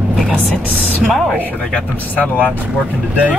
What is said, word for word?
Because it's smoke. I should have got them satellites working today